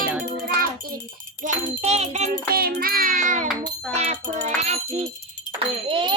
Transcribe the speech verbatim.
घंटे घंटे माळ मुक्ता फळाची